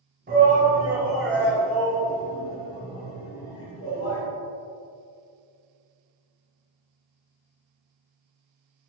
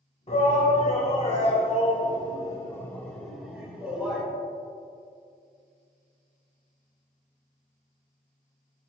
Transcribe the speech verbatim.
From your apple, the light.